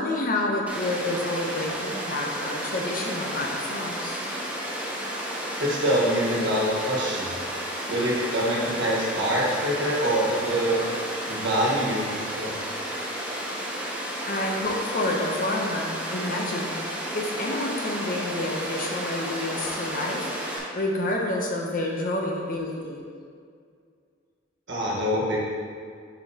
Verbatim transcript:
内涵我我有时候会听下特别喜欢。This film uses a lot of questions. Will it government has art paper or the value? I look forward to Foreman. Imagine if anyone can bring the official ideas to life, regardless of their drawing ability. Ah, that would be